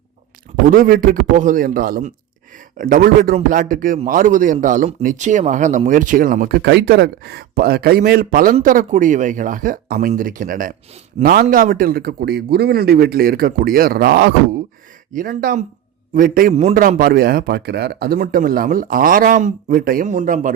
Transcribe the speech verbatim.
புது வீட்டிற்கு போகுது என்றாலும் டபுள் பெட்ரூம் ஃப்ளாட்டுக்கு மாறுவது என்றாலும் நிச்சயமாக அந்த முயற்சிகள் நமக்கு கைத்தர ப கைமேல் பலன் தரக்கூடியவைகளாக அமைந்திருக்கின்றன. நான்காம் வீட்டில் இருக்கக்கூடிய குருவினுடைய வீட்டில் இருக்கக்கூடிய ராகு இரண்டாம் வீட்டை மூன்றாம் பார்வையாக பார்க்கிறார். அது மட்டும் இல்லாமல் ஆறாம் வீட்டையும் மூன்றாம் பார்வை